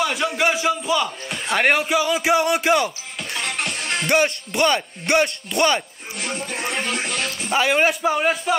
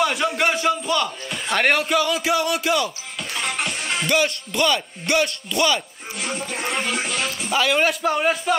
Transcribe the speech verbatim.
Jambe gauche, jambe droite. Allez, encore, encore, encore. Gauche, droite, gauche, droite. Allez, on lâche pas, on lâche pas.